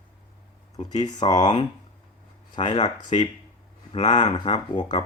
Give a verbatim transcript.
สูตรที่สองใช้หลักสิบล่างนะครับบวกกับ